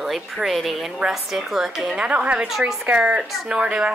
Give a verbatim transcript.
Really pretty and rustic looking. I don't have a tree skirt, nor do I